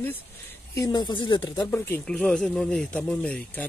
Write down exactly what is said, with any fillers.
Es más fácil de tratar porque incluso a veces no necesitamos medicar